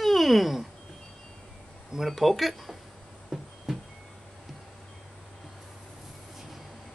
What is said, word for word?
Hmm. I'm going to poke it.